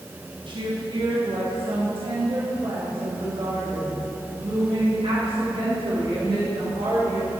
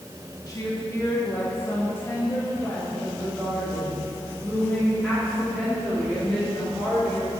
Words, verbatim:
She appeared like some tender plant of the garden, blooming accidentally amid the hardy